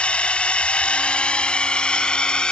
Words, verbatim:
(no speech)